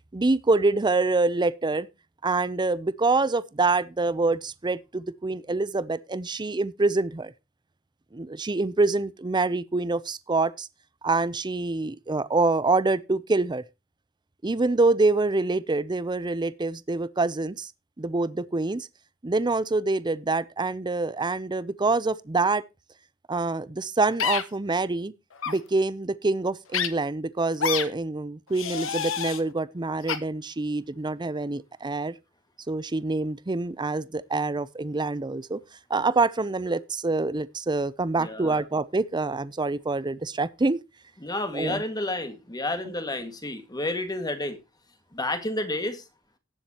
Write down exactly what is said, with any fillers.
decoded her uh, letter, and uh, because of that, the word spread to the Queen Elizabeth, and she imprisoned her. She imprisoned Mary, Queen of Scots, and she uh, or- ordered to kill her. Even though they were related, they were relatives, they were cousins, the both the queens. Then also they did that, and uh, and uh, because of that, uh, the son of Mary became the king of England, because uh, Eng- Queen Elizabeth never got married and she did not have any heir. So she named him as the heir of England also. Uh, apart from them, let's uh, let's uh, come back to our Yeah. topic. Uh, I'm sorry for uh, distracting. No, we Uh, are in the line. We are in the line. See where it is heading. Back in the days,